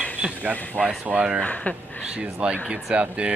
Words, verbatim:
She's got the fly swatter. She's like gets out there.